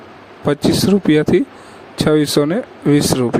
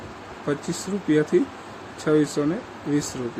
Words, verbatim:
પચીસ રૂપિયાથી છવ્વીસો ને વીસ રૂપિયા।